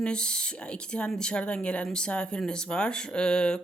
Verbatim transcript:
İki tane dışarıdan gelen misafiriniz var. Ee,